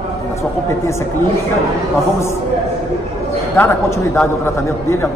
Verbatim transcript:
a sua competência clínica. Nós vamos dar a continuidade ao tratamento dele agora.